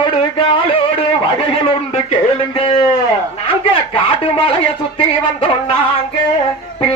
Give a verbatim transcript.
காலோடு வகைகள் உண்டு கேளுங்க. நாங்க காட்டு மலைய சுத்தி வந்தோம் நாங்க.